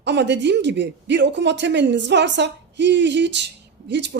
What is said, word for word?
Ama dediğim gibi bir okuma temeliniz varsa hiç hiç